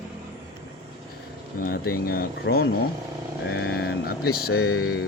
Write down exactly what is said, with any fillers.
ng ating uh, chrono, and at least eh,